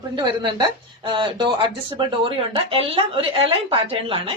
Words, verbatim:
Print വരുന്നുണ്ട്, adjustable ഡോറി ഉണ്ട്, എല്ലാം ഒരു എലൈൻ പാറ്റേണിലാണ്.